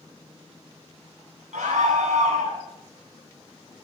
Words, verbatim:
(no speech)